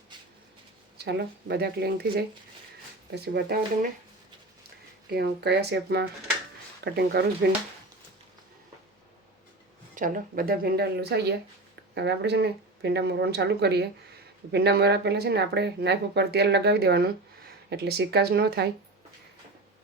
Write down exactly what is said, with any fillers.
ચાલો બધા ક્લીન થઈ જાય પછી બતાવો તમને કે હું કયા શેપમાં કટિંગ કરું છું ભીંડા. ચાલો બધા ભીંડા લૂસાઈ ગયા. હવે આપણે છે ને ભીંડા મોરવાનું ચાલુ કરીએ. ભીંડા મોરવા પહેલાં છે ને આપણે નાઈફ ઉપર તેલ લગાવી દેવાનું એટલે સિક્કાશ ન થાય.